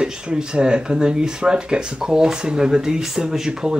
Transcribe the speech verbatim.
stitch through tape, and then your thread gets a coating of adhesive as you pull